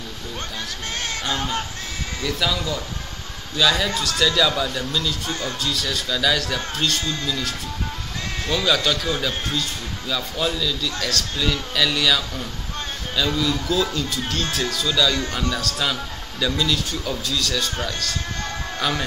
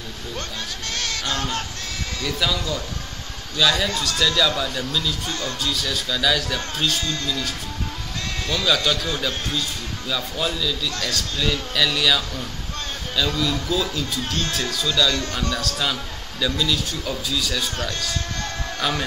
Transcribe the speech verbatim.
Amen. We thank God. We are here to study about the ministry of Jesus Christ. That is the priesthood ministry. When we are talking of the priesthood, we have already explained earlier on, and we will go into detail so that you understand the ministry of Jesus Christ. Amen.